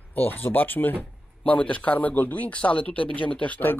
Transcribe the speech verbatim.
O, zobaczmy. Mamy też karmę Goldwingsa, ale tutaj będziemy też tak. tego